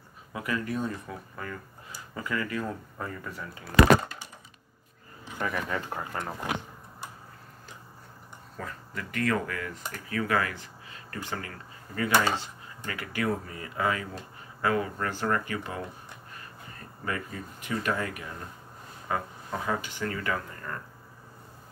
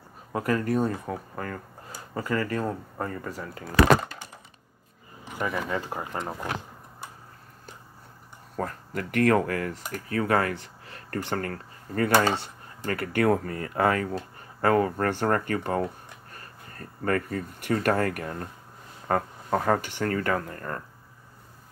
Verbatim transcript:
What kind of deal are you are you what kind of deal are you presenting? Sorry guys, I have to crack my knuckles. What the deal is, if you guys do something, if you guys make a deal with me, I will I will resurrect you both. But if you two die again, uh, I'll have to send you down there.